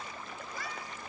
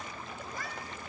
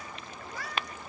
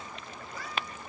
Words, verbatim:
(no speech)